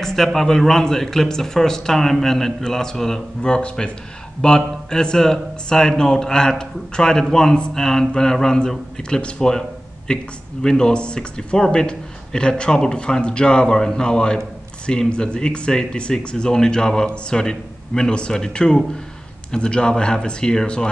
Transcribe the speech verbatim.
Next step, I will run the Eclipse the first time and it will ask for the workspace. But as a side note, I had tried it once, and when I ran the Eclipse for X Windows sixty-four bit, it had trouble to find the Java, and now it seems that the x eighty-six is only Java thirty, Windows thirty-two, and the Java I have is here. So I